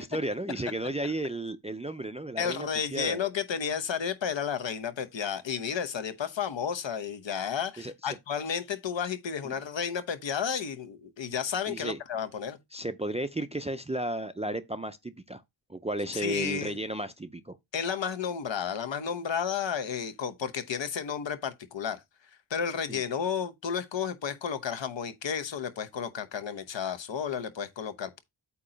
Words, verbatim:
historia, ¿no? Y se quedó ya ahí el, el nombre, ¿no? De la El reina pepiada. relleno que tenía esa arepa era la reina pepiada. Y mira, esa arepa es famosa y ya Se, se- actualmente tú vas y pides una reina pepiada y, y ya saben y qué es lo que se- te van a poner. ¿Se podría decir que esa es la, la arepa más típica? ¿O cuál es el Sí, relleno más típico? es la más nombrada, la más nombrada eh, co- porque tiene ese nombre particular. Pero el Mm. relleno tú lo escoges, puedes colocar jamón y queso, le puedes colocar carne mechada sola, le puedes colocar